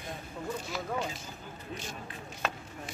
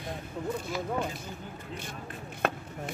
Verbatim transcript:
Seguro que vou usar, ó.